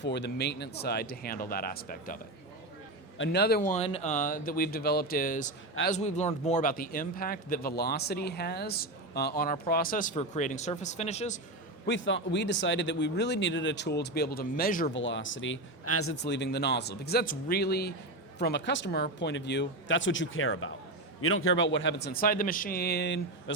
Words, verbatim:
for the maintenance side to handle that aspect of it. Another one uh, that we've developed is, as we've learned more about the impact that velocity has uh, on our process for creating surface finishes, we thought we decided that we really needed a tool to be able to measure velocity as it's leaving the nozzle, because that's really, from a customer point of view, that's what you care about. You don't care about what happens inside the machine.